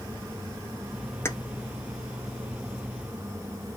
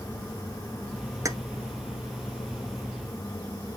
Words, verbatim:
(no speech)